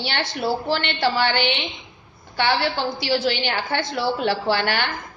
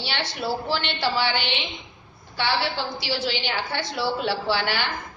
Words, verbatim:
અહીંયા શ્લોકોને તમારે કાવ્ય પંક્તિઓ જોઈને આખા શ્લોક લખવાના